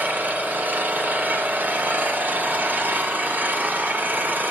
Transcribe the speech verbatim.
(no speech)